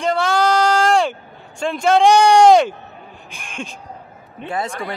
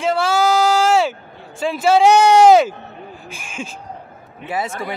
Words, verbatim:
भाई संचोरे गैस को